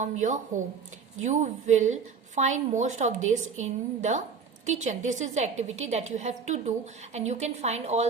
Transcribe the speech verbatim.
from your home. You will find most of this in the kitchen. This is the activity that you have to do, and you can find all